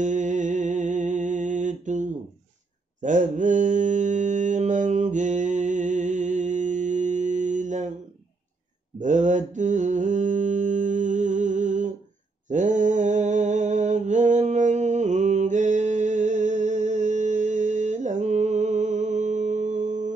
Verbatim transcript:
तू सब मंगलम भवतु सर्वमंगलम।